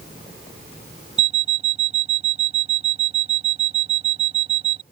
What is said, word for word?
(no speech)